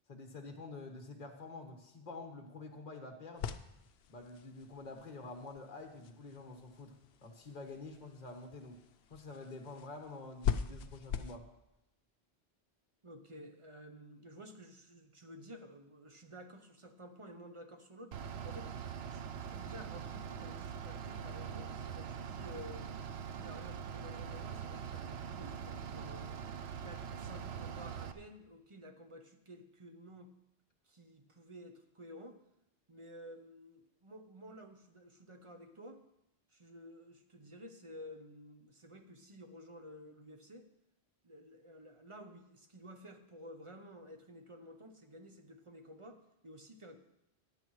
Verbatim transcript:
Ça, ça dépend de, de ses performances. Donc si par exemple le premier combat il va perdre, bah, le, le combat d'après il y aura moins de hype et du coup les gens vont s'en foutre. Alors s'il va gagner, je pense que ça va monter. Donc je pense que ça va dépendre vraiment dans, de, de ce prochain combat. Ok, euh, je vois ce que je, tu veux dire. Je suis d'accord sur certains points et moins d'accord sur l'autre. Ok, il a combattu quelques noms qui pouvaient être cohérents, mais euh, moi, moi là où je, je suis d'accord avec toi, je, je te dirais c'est c'est vrai que s'il rejoint l'U F C, là où il, ce qu'il doit faire pour vraiment être une étoile montante, c'est gagner ses deux premiers combats et aussi faire